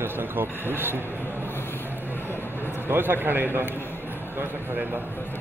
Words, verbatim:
Das dann gehabt müssen. Da ist ein Kalender. Da ist ein Kalender.